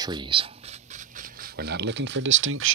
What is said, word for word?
trees. We're not looking for distinct